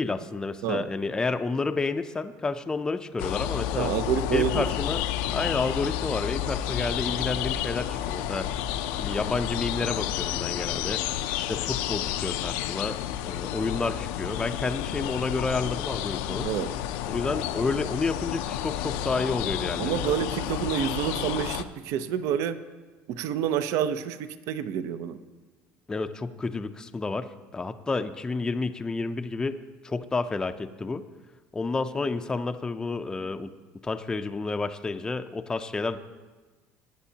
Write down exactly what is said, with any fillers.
değil aslında mesela tamam. Yani eğer onları beğenirsen karşına onları çıkarıyorlar ama mesela ya, benim karşıma aynı algoritma var. Benim karşıma geldi ilgilendiğim şeyler çıkıyor. Mesela yabancı mimlere bakıyorum ben genelde. İşte futbol çıkıyor karşıma. Oyunlar çıkıyor. Ben kendi şeyimi ona göre ayarladım algoritmayı. Evet. O yüzden öyle onu yapınca TikTok çok daha iyi oluyor yani. Ama böyle TikTok'un da yüzde doksan beşlik bir kesimi böyle uçurumdan aşağı düşmüş bir kitle gibi geliyor bana. Evet, çok kötü bir kısmı da var. Hatta iki bin yirmi iki bin yirmi bir gibi çok daha felaketti bu. Ondan sonra insanlar tabii bunu e, utanç verici bulmaya başlayınca o tarz şeyler